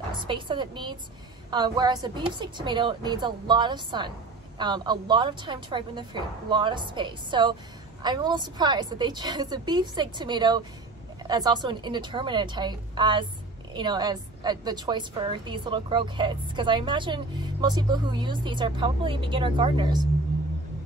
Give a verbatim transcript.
space that it needs, uh, whereas a beefsteak tomato needs a lot of sun, um, a lot of time to ripen the fruit, a lot of space. So I'm a little surprised that they chose a beefsteak tomato that's also an indeterminate type as, you know, as uh, the choice for these little grow kits, because I imagine most people who use these are probably beginner gardeners.